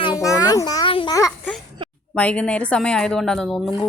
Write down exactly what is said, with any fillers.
പോകുന്നു. വൈകുന്നേരം സമയം ആയതുകൊണ്ടാണ് ഒന്നും